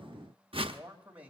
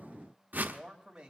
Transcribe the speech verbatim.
More information.